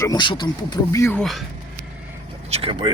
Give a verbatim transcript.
Що там по пробігу? Чекай, бо я